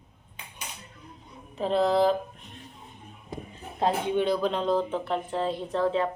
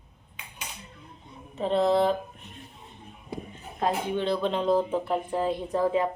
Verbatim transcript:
तर काल जी व्हिडिओ बनवलं होतं कालचा हे जाऊ द्या.